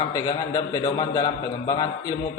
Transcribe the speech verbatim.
pegangan dan pedoman dalam pengembangan ilmu